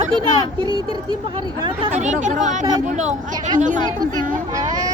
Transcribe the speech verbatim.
Hindi na, tiritir di makarigata. Tiritir ko ang bulong.